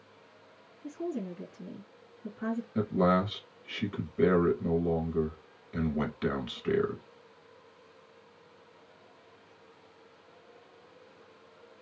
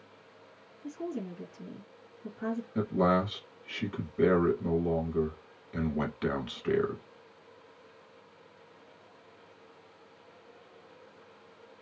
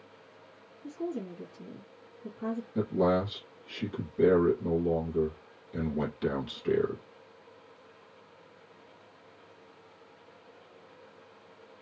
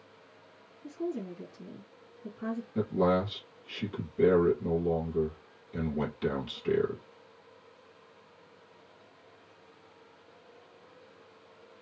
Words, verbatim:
His holes are no good to me. He'll posit- At last she could bear it no longer and went downstairs.